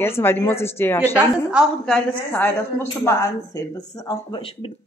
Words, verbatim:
Weil die muss ich dir ja, ja schenken. Das ist auch ein geiles Teil, das musst du mal anziehen. Das ist auch, aber ich bin